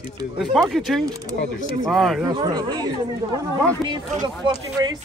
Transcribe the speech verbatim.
It's pocket change. All right, that's right. Pocket for the fucking race.